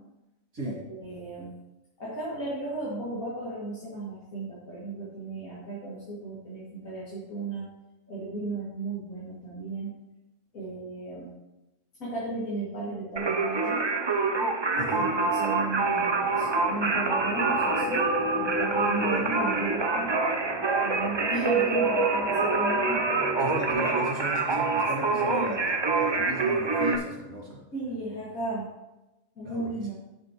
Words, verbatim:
Sí, Eh, acá el rojo es bomba para reducir más las fincas. Por ejemplo, tiene acá en Costa Rica tiene finca de aceituna, el vino es muy bueno también. Eh, Acá también tiene el Parque de Taiwán, que son unos montañosos así, para muy, muy rural. Eh, y el río acá es aceituna. ajá, claro, esas son, esas son bastante conocidas, las características geográficas, se conocen. Sí, es acá, es muy Claro que sí. lindo.